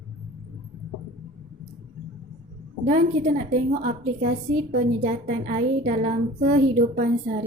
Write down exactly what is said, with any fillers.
Dan kita nak tengok aplikasi penyejatan air dalam kehidupan sehari.